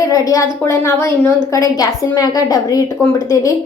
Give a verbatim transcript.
Ready ಆದ ಕೂಡ ನಾವು ಇನ್ನೊಂದು ಕಡೆ ಗ್ಯಾಸಿನ ಮ್ಯಾಗ ಡಬರಿ ಇಟ್ಕೊಂಡ್ಬಿಡ್ತೀವಿ.